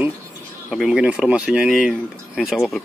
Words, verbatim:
Tapi mungkin informasinya ini insya Allah